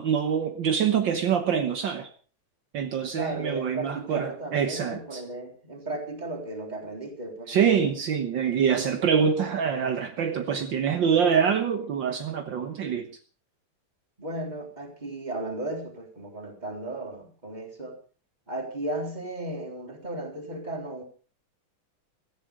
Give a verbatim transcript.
No, yo siento que así no aprendo, ¿sabes? Entonces Claro, me y voy más practicar por también, exacto. poner en práctica lo que, lo que aprendiste, pues. Sí, sí, eh, y hacer preguntas, eh, al respecto. Pues si tienes duda de algo, tú haces una pregunta y listo. Bueno, aquí hablando de eso, pues como conectando con eso, aquí hace en un restaurante cercano